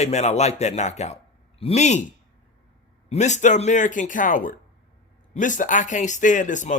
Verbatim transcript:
Hey, man, I like that knockout. Me, Mister American Coward, Mister I can't stand this mother.